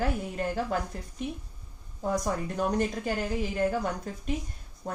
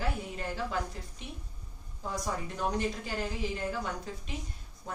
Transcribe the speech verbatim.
यही रहेगा one fifty, sorry denominator क्या रहेगा, यही रहेगा वन फिफ्टी